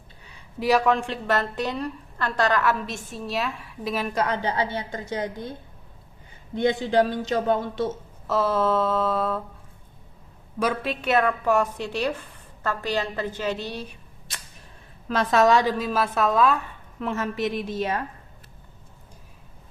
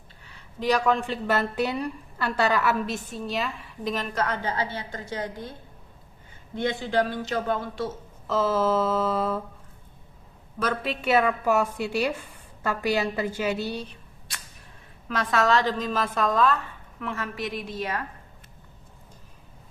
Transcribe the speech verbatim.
Dia konflik batin antara ambisinya dengan keadaan yang terjadi. Dia sudah mencoba untuk uh, berpikir positif, tapi yang terjadi masalah demi masalah menghampiri dia.